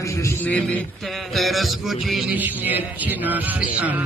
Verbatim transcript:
Teraz v godziny śmierci naszej. Amen.